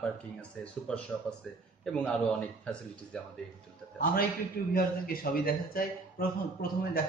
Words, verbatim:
Parking আছে, super shop আছে এবং আরো অনেক ফ্যাসিলিটিস আমাদের এই হোটেলটাতে আছে। আমরা একটু একটু ভিউয়ারদেরকে সবই দেখাতে চাই। প্রথম প্রথমে